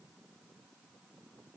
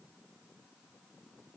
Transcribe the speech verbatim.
(no speech)